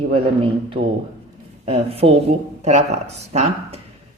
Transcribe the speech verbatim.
e o elemento uh, fogo travados, tá?